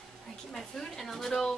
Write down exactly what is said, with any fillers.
I keep my food and a little